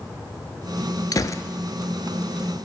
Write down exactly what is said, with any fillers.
(no speech)